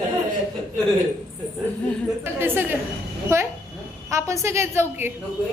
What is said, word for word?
ते सगळे होय आपण सगळेच जाऊ की.